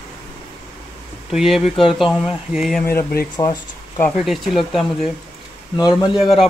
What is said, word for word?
तो ये भी करता हूँ मैं, यही है मेरा ब्रेकफास्ट। काफ़ी टेस्टी लगता है मुझे। नॉर्मली अगर आप